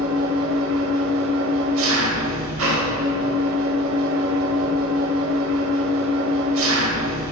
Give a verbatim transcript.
(no speech)